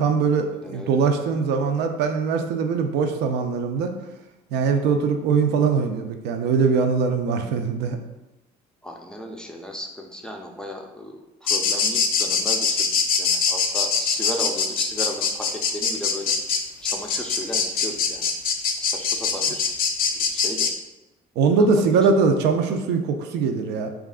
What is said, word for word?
Tam böyle Evet. dolaştığım zamanlar, ben üniversitede böyle boş zamanlarımda yani evde oturup oyun falan oynuyorduk. Yani öyle bir anılarım var benim de. Aynen öyle şeyler sıkıntı yani o bayağı e, problemli dönemler geçirdik yani. Hatta sigara alıyorduk. Sigaraların paketlerini bile böyle çamaşır suyuyla yıkıyorduk yani. Saçma sapan bir e, şeydi. Onda da sigarada da çamaşır suyu kokusu gelir ya.